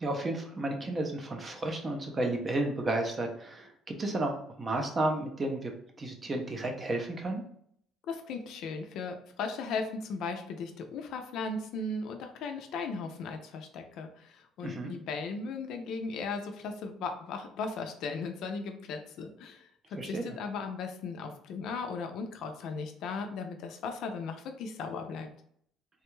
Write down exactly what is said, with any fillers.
Ja, auf jeden Fall. Meine Kinder sind von Fröschen und sogar Libellen begeistert. Gibt es dann auch Maßnahmen, mit denen wir diesen Tieren direkt helfen können? Das klingt schön. Für Frösche helfen zum Beispiel dichte Uferpflanzen und auch kleine Steinhaufen als Verstecke. Und Mhm, Libellen mögen dagegen eher so flache Wa Wa Wasserstellen und sonnige Plätze. Verzichtet verstehe. aber am besten auf Dünger oder Unkrautvernichter, damit das Wasser danach wirklich sauer bleibt.